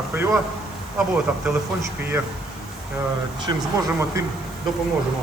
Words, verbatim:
Або там телефончики є. Чим зможемо, тим допоможемо.